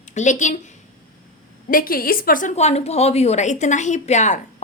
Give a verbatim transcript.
लेकिन देखिए इस पर्सन को अनुभव भी हो रहा है, इतना ही प्यार